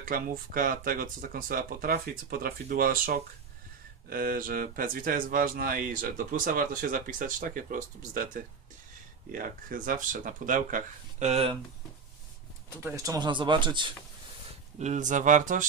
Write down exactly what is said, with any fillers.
reklamówka tego, co ta konsola potrafi, co potrafi DualShock, że P S Vita jest ważna i że do plusa warto się zapisać. Takie po prostu bzdety, jak zawsze na pudełkach. Tutaj jeszcze można zobaczyć zawartość.